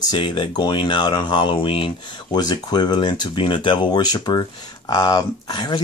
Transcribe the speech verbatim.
say that going out on Halloween was equivalent to being a devil worshiper. Um, I really